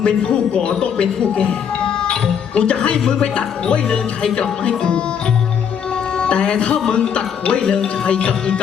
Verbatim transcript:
เป็นผู้ก่อต้องเป็นผู้แก่กูจะให้มึงไปตัดหัวเลิงชัยกลับมาให้กูแต่ถ้ามึงตัดหัวเลิงชัยกับอีก